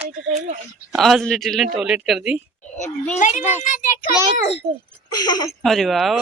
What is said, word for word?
आज लिटिल ने टॉयलेट कर दी। अरे वाह।